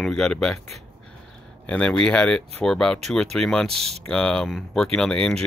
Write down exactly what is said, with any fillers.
when we got it back. And then we had it for about two or three months um, working on the engine.